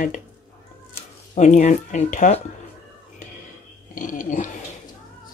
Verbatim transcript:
add onion on top, and